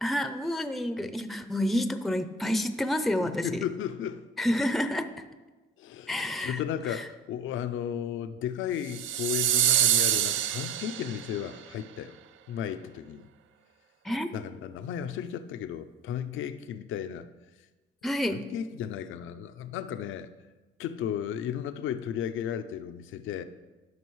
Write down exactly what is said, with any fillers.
あ、モーニング。いや、もういいところいっぱい知ってますよ、私。それとなんか、おあの、でかい公園の中にあるなんかパンケーキの店は入ったよ。前行った時に。なんかな名前忘れちゃったけど、パンケーキみたいな、はい。パンケーキじゃないかな。なんかなんかね、ちょっといろんなところで取り上げられているお店で、